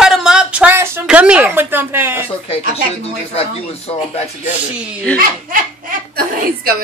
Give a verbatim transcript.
cut them up, trash them. Come here. With them pants. That's okay. Cause she'll do just like you and sew them back together. Shit. He's coming.